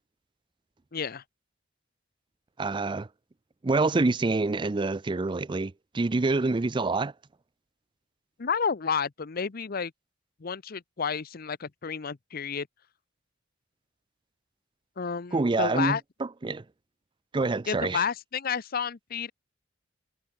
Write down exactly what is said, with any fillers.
Yeah. Uh, what else have you seen in the theater lately? Do you do you go to the movies a lot? Not a lot, but maybe like once or twice in like a three month period. Cool. Um, the Yeah. last, I'm, yeah. Go ahead. yeah, the Sorry. last thing I saw in theater.